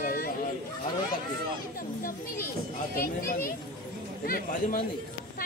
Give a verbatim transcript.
పది మంది పది మంది